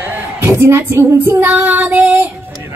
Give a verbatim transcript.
지나친 칭나네